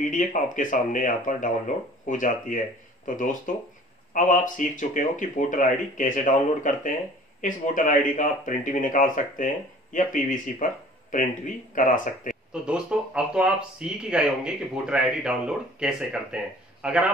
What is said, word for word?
PDF आपके सामने यहाँ पर डाउनलोड हो जाती है। तो दोस्तों अब आप सीख चुके हो कि वोटर आईडी कैसे डाउनलोड करते हैं। इस वोटर आईडी का आप प्रिंट भी निकाल सकते हैं या पीवीसी पर प्रिंट भी करा सकते हैं। तो दोस्तों अब तो आप सीख ही गए होंगे कि वोटर आईडी डाउनलोड कैसे करते हैं। अगर आप